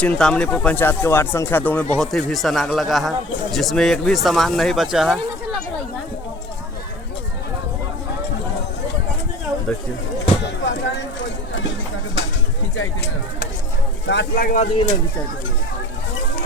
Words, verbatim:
चिंतामणीपुर पंचायत के वार्ड संख्या दो में बहुत ही भीषण आग लगा है, जिसमें एक भी सामान नहीं बचा है। देखिए काट लगे बाद